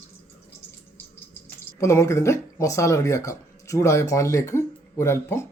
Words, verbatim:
അപ്പോൾ നമുക്കിതിൻ്റെ മസാല റെഡിയാക്കാം. ചൂടായ പാനിലേക്ക് ഒരല്പം